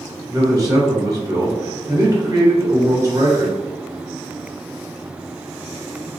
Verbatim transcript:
Then the Zeppelin was built, and it created a world's record.